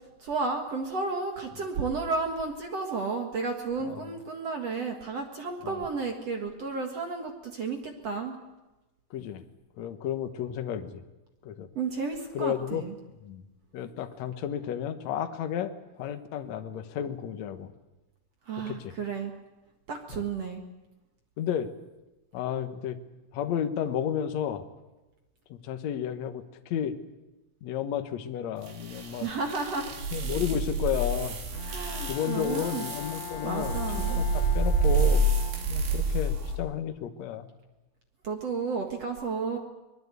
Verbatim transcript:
좋아. 그럼 서로 같은 번호를 한번 찍어서 내가 좋은 꿈 꾼 날에 다 같이 한꺼번에 이렇게 로또를 사는 것도 재밌겠다. 그지? 그럼 그런 거 좋은 생각이지. 그래서 음, 재밌을 것 같아. 음, 딱 당첨이 되면 정확하게 반을 딱 나눈 거 세금 공제하고. 아, 좋겠지? 그래. 딱 좋네. 근데 아 근데 밥을 일단 먹으면서 좀 자세히 이야기하고 특히 네 엄마 조심해라. 네 엄마 노리고 있을 거야. 기본적으로는 네 엄마 거는 딱 빼놓고 그냥 그렇게 시작하는 게 좋을 거야. 너도 어디 가서